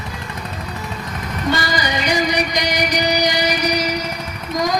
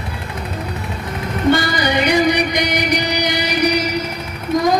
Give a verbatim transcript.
माळवटण